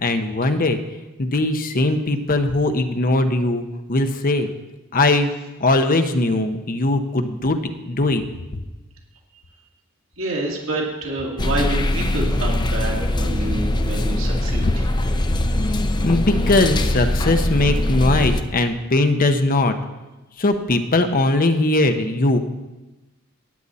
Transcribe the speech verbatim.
And one day, these same people who ignored you will say, I always knew you could do, do it. Yes, but uh, why do people unclap for you when you succeed? Because success makes noise and pain does not. So people only hear you